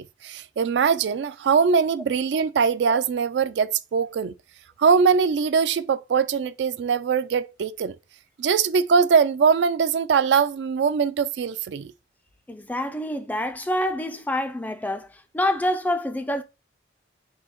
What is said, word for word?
Imagine how many brilliant ideas never get spoken, how many leadership opportunities never get taken, just because the environment doesn't allow women to feel free. Exactly, that's why this fight matters, not just for physical